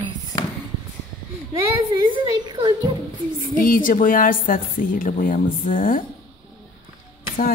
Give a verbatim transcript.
Ben seni sürekli korkuyorum. İyice boyarsak sihirli boyamızı.